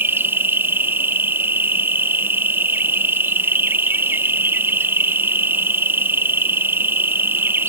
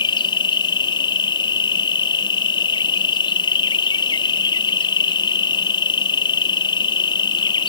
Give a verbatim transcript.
(no speech)